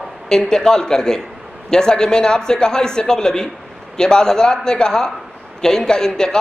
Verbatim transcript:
इंतकाल कर गए। जैसा कि मैंने आपसे कहा इससे कबल भी कि बाद हज़रात ने कहा कि इनका इंतकाल